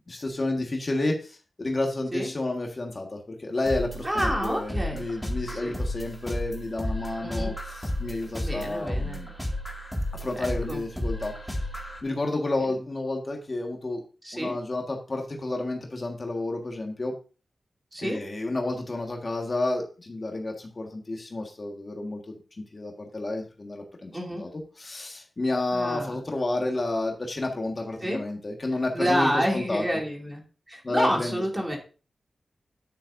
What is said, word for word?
situazione difficili, ringrazio tantissimo sì. la mia fidanzata, perché lei è la persona ah, che okay. mi, mi aiuta sempre, mi dà una mano, mi aiuta bene, a bene. affrontare ecco. le difficoltà. Mi ricordo quella vol- una volta che ho avuto sì. una giornata particolarmente pesante al lavoro, per esempio, sì. e una volta tornato a casa, la ringrazio ancora tantissimo, è stato davvero molto gentile da parte di lei, perché non l'ha prenotato. Uh-huh. Mi ha ah. fatto trovare la, la cena pronta praticamente, sì? che non è per niente scontato. Dai, che carina. No, assolutamente.